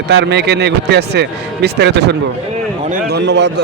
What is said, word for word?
তার মেয়েকে নিয়ে ঘুরতে আসছে, বিস্তারিত শুনবো। অনেক ধন্যবাদ